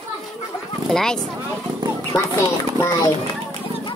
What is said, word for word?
Nice. Black sand by